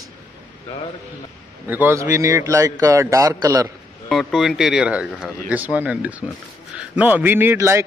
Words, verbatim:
Because we need like uh, dark color. No, two interior hai. This one and this one. No, we need like